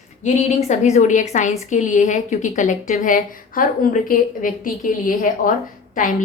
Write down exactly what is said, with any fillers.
ये रीडिंग सभी zodiac science के लिए है क्योंकि कलेक्टिव है, हर उम्र के व्यक्ति के लिए है और टाइमलेस